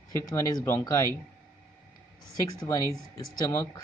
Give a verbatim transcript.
Fifth one is bronchi. Sixth one is stomach.